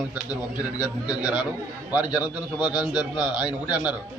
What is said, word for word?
పెద్దలు వంశీరెడ్డి గారు ముఖ్య అతిథిగా రావడం వారి జన్మదిన శుభాకాంక్షలు జరుపున ఆయన ఒకటే అన్నారు,